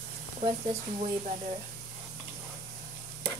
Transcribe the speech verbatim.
Rice is way better.